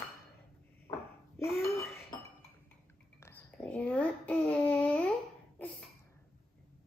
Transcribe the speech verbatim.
Now, put it in.